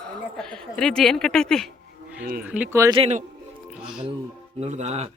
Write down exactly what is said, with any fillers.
ರೀ ಜೇನು ಕಟ್ಟೈತಿ ಇಲ್ಲಿ ಕೋಲ್ ಜೇನು ನೋಡ್ದಾ